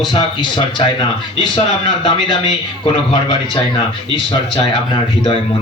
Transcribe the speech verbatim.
পোশাক ঈশ্বর চায় না, ঈশ্বর আপনার দামি দামি কোনো ঘর বাড়ি চায় না, ঈশ্বর চায় আপনার হৃদয় মন